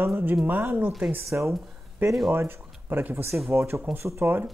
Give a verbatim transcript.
de manutenção periódico para que você volte ao consultório